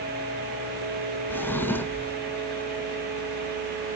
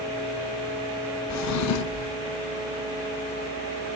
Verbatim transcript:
(no speech)